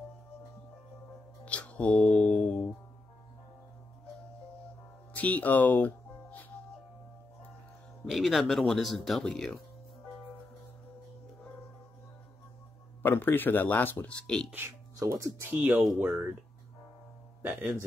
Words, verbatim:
To T O. Maybe that middle one isn't W. But I'm pretty sure that last one is H. So what's a T O word that ends in